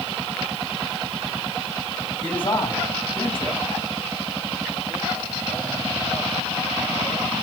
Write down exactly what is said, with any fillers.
It is I, Pluto.